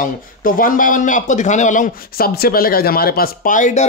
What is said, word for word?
तो one by one मैं आपको दिखाने वाला हूं। सबसे पहले गाइस हमारे पास स्पाइडर